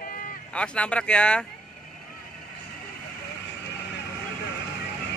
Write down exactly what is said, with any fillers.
Awas nabrak ya.